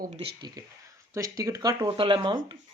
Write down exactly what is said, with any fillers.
Of this ticket. तो इस ticket का टोटल अमाउंट